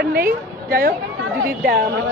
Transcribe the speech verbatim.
নেই, যাই হোক যদি